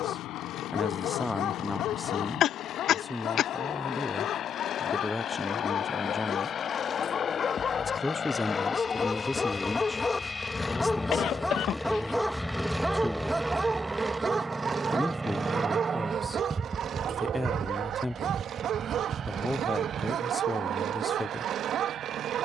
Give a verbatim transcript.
and as the sun cannot be seen, I soon lost all idea of the direction in which I journeyed. Its close resemblance to the medicinal leech, vastness, beneath me lay a corpse, with the air more tempered, the whole head greatly swollen and disfigured.